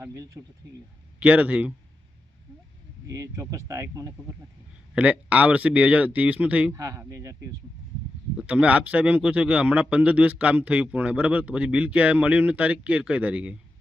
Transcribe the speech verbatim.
આ બિલ છૂટું થઈ ગયું. ક્યારે થયું એ ચોક્કસ તારીખ મને ખબર નથી. એટલે આ વર્ષે બે હજાર ત્રેવીસમાં થયું? હા હા બે હજાર ત્રેવીસમાં. તમે આપ સાહેબ એમ કહો છો કે હમણાં પંદર દિવસ કામ થયું પૂર્ણ, બરાબર? તો પછી બિલ ક્યાં મળ્યું ને તારીખ કે કઈ તારીખે?